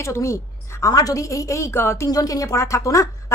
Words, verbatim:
তুমি আমার যদি এই এই তিনজনকে নিয়ে পড়ার থাকতো না